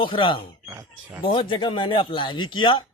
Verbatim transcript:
पोखरा हूँ। अच्छा, बहुत जगह मैंने अप्लाई भी किया।